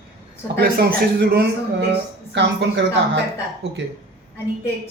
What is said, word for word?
आपल्या संस्थेशी जोडून काम पण करत आहात. ओके. आणि ते